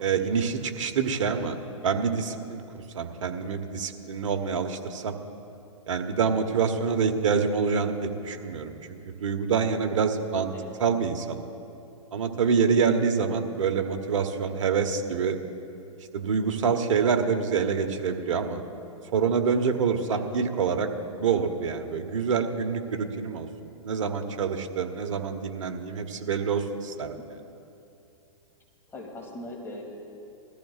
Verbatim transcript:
Eee, inişli çıkışlı bir şey ama ben bir disiplin kursam, kendime bir disiplinli olmaya alıştırsam, yani, bir daha motivasyona da ihtiyacım olacağını pek düşünmüyorum. Çünkü duygudan yana biraz mantıksal bir insanım. Ama tabii yeri geldiği zaman, böyle, motivasyon, heves gibi, işte, duygusal şeyler de bizi ele geçirebiliyor ama soruna dönecek olursam ilk olarak bu olurdu, yani. Böyle, güzel günlük bir rutinim olsun. Ne zaman çalıştığım, ne zaman dinlendiğim hepsi belli olsun isterdim, yani. Tabii aslında, eee